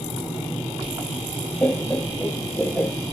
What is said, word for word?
(no speech)